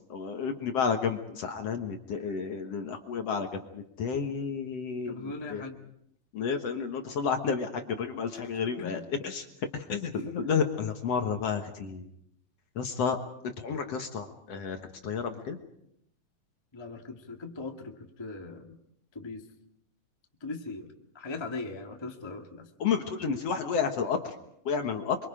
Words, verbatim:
وابني بقى على جنب زعلان متضايق، لان اخويا بقى على جنب متضايق الحمد لله يا متضايق. حاج. ايه فاهمني، اللي هو تصلى على النبي يا حاج، الراجل ما قالش حاجه غريبه يعني. لا انا في مره بقى يا اختي، يا اسطى انت عمرك يا اسطى آه، ركبت طياره قبل كده؟ لا ما ركبتش، ركبت قطر، ركبت اتوبيس. اتوبيس ايه، حاجات عاديه يعني، ما ركبتش طيارات للاسف. امي بتقول ان في واحد وقع في القطر، وقع من القطر